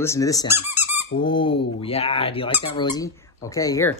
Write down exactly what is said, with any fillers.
Listen to this sound. Ooh, yeah. Do you like that, Rosie? Okay, here.